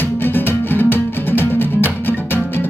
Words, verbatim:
(no speech)